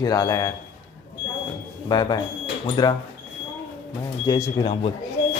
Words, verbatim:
फिर आला यार. बाय बाय मुद्रा. बाय. जय श्री राम बोल.